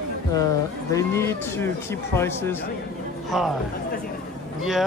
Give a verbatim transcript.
Uh, they need to keep prices high. Yeah.